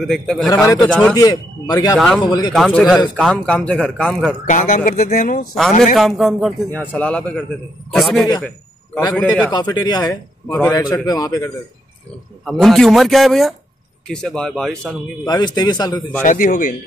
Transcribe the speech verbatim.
देखते घर वाले तो छोड़ दिए, मर गया काम बोल के, काम से घर, काम काम से घर, काम घर। कहाँ काम करते थे? आमिर काम काम करते थे यहाँ सलाला पे करते थे, कॉफेटेरिया है रेड शर्ट पे, वहाँ पे करते थे। उनकी उम्र क्या है भैया? किससे? बाईस साल होंगी, बाईस तेईस साल। शादी हो गई?